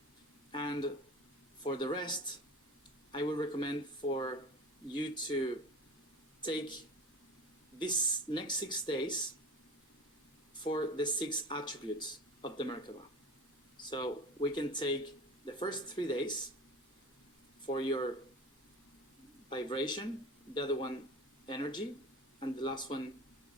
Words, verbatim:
And for the rest, I would recommend for you to take this next six days for the six attributes of the Merkaba. So we can take the first three days for your vibration, the other one energy, and the last one